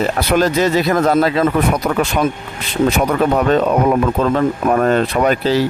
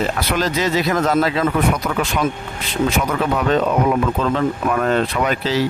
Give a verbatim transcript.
আসলে যে যেখানে যান না কেন খুব সতর্ক সতর্কভাবে অবলম্বন করবেন, মানে সবাইকেই